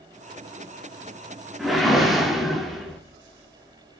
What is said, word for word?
(no speech)